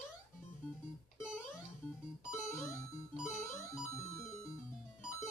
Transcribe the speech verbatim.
(no speech)